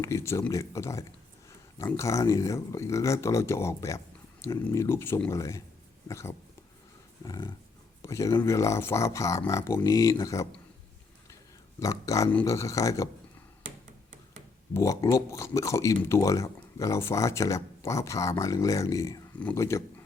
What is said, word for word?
ติดเสริมเหล็กก็ได้หลังคานี่แล้วแล้วตอนเราจะออกแบบมันมีรูปทรงอะไรนะครับเพราะฉะนั้นเวลาฟ้าผ่ามาพวกนี้นะครับหลักการมันก็คล้ายๆกับบวกลบเขาอิ่มตัวแล้วเวลาฟ้าฉลับฟ้าผ่ามาแรงๆนี่มันก็จะ